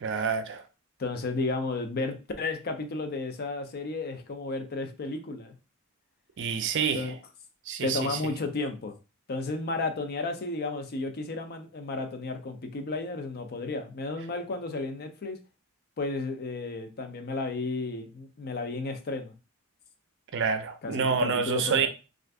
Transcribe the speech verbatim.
Claro. Entonces, digamos, ver tres capítulos de esa serie es como ver tres películas. Y sí, Entonces, sí, te sí, toma sí. mucho tiempo. Entonces, maratonear así, digamos, si yo quisiera man- maratonear con Peaky Blinders, no podría. Menos mal cuando salió en Netflix, pues eh, también me la vi, me la vi en estreno, Claro. casi que No, no, yo capítulo por... soy,